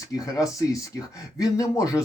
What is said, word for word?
російських, він не може